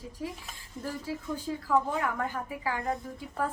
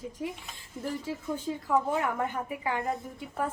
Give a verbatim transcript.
দুইটি খুশির খবর, আমার হাতে কার্ড আর দুইটি পাস